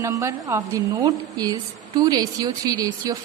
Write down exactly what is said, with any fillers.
Number of the node is two ratio three ratio